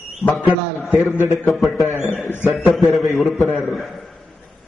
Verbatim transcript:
மக்களால் தேர்ந்தெடுக்கப்பட்ட சட்டப்பேரவை உறுப்பினர்